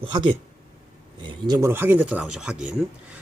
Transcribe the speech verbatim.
확인. 예, 인증번호 확인됐다 나오죠. 확인.